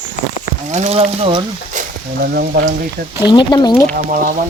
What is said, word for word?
Ang ano lang doon, wala lang barangay sa... Mainit na mainit. Para malaman